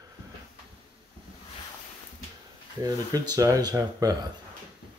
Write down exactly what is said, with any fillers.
And a good size half bath.